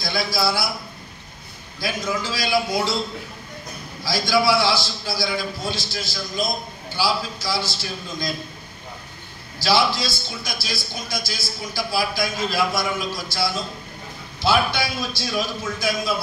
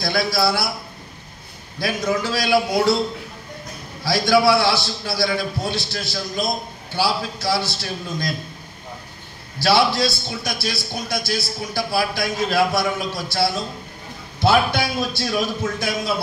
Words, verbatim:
తెలంగాణ నేను రెండు వేల మూడు హైదరాబాద్ ఆసిఫ్ నగర్ అనే పోలీస్ స్టేషన్లో ట్రాఫిక్ కానిస్టేబుల్ నేను జాబ్ చేసుకుంటా చేసుకుంటా చేసుకుంటా పార్ట్ టైంకి వ్యాపారంలోకి వచ్చాను. పార్ట్ టైం వచ్చి రోజు ఫుల్ టైంగా